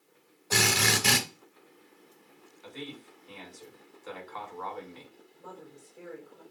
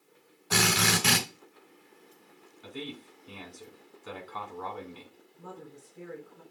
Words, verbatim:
A thief, he answered, that I caught robbing me. Mother was very quick.